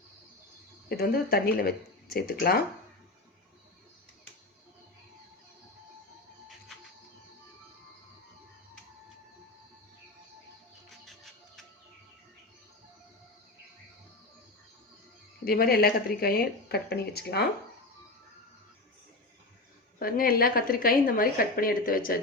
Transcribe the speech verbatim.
இது வந்து தண்ணியில் வெ சேர்த்துக்கலாம். இதே மாதிரி எல்லா கத்திரிக்காயும் கட் பண்ணி வச்சுக்கலாம். பாருங்கள், எல்லா கத்திரிக்காயும் இந்த மாதிரி கட் பண்ணி எடுத்து வச்சாச்சு.